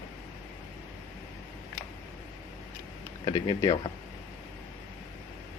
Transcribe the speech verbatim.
กระดิกนิดเดียวครับ